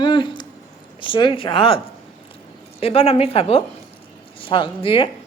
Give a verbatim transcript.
হুম সেই স্বাদ। এবার আমি খাবো শাক দিয়ে